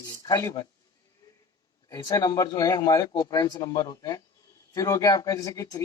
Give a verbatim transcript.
खाली वन। ऐसे नंबर जो है हमारे कोप्राइम्स नंबर होते हैं। फिर हो गया आपका जैसे कि थ्री